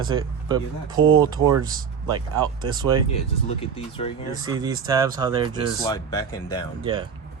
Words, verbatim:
That's it. But pull towards, like, out this way. Yeah, just look at these right here. You see these tabs, how they're just... They slide back and down. Yeah.